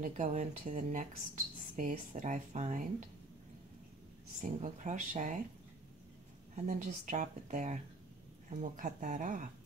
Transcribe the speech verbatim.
to go into the next space that I find, single crochet, and then just drop it there, and we'll cut that off.